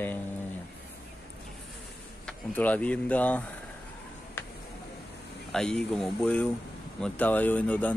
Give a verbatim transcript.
Eh, junto a la tienda, allí como puedo, no estaba lloviendo tanto.